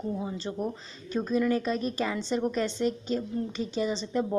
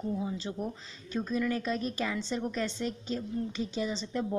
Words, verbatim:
कु होंजो को, क्योंकि उन्होंने कहा कि कैंसर को कैसे ठीक किया जा सकता है